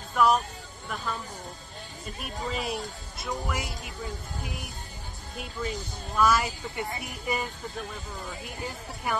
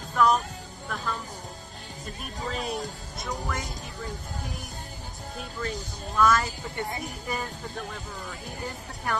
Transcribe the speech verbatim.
exalt the humble. And he brings joy, he brings peace, he brings life, because he is the deliverer. He is the counselor.